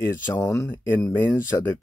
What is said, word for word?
its own in means of the